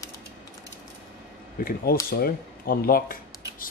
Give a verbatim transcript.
We can also unlock